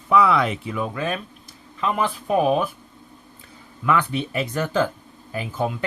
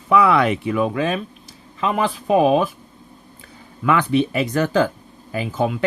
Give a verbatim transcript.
five kilograms. How much force must be exerted and compared